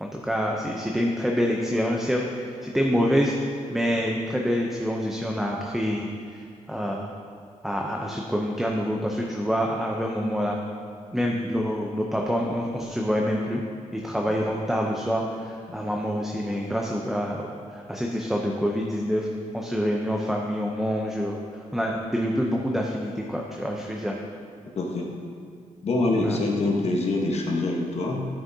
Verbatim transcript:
En tout cas, c'était une très belle expérience. C'était mauvaise, mais une très belle expérience ici. On a appris euh, à, à se communiquer à nouveau parce que tu vois, à un moment là, même nos, nos papas, on ne se voyait même plus. Ils travailleront tard le soir, à maman aussi, mais grâce à, à cette histoire de covid dix-neuf, on se réunit en famille, on mange, on a développé beaucoup d'affinités, quoi, tu vois, je veux dire. Ok. Bon, allez, ça a été un plaisir d'échanger avec toi.